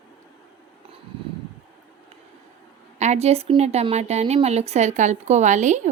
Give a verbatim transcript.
Add చేసుకున్న టమాటాని మళ్ళీ ఒకసారి కలుపుకోవాలి.